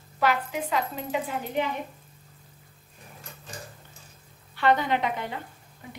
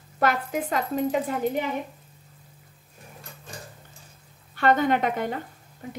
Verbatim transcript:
पाच ते सात मिनिटं झालेली आहेत हा घाणा टाकायला. पण